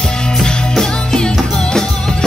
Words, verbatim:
(no speech)